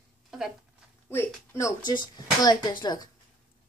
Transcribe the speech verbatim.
Okay. Wait, no, just go like this, look.